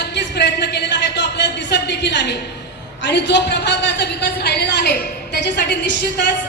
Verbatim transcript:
नक्कीच प्रयत्न केलेला आहे, तो आपल्याला दिसत देखील आहे. आणि जो प्रभागाचा विकास राहिलेला आहे त्याच्यासाठी निश्चितच